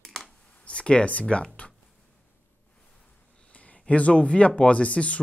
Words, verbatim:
Esquece, gato. Resolvi, após esse